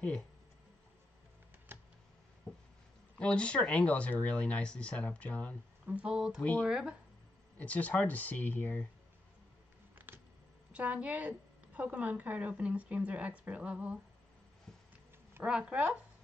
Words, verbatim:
Hey. Well, just your angles are really nicely set up, John. Voltorb. We, it's just hard to see here. John, your Pokemon card opening streams are expert level. Rockruff.